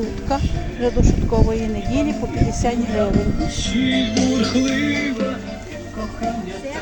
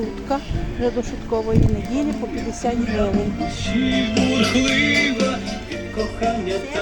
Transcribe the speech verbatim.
Утка вже до шуткової неділі по п'ятдесят гривень.